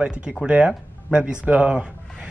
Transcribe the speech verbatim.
Vai ter que curar, mas bisco